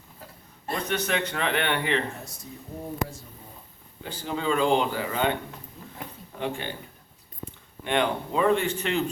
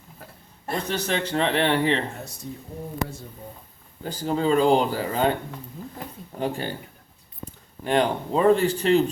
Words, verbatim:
What's this section right down here? That's the oil reservoir. This is going to be where the oil is at, right? Mm-hmm. Okay. Now, where are these tubes